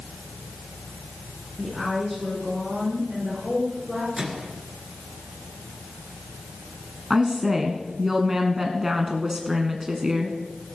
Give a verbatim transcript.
The eyes were gone, and the hope left. I say, the old man bent down to whisper in Mattia's ear.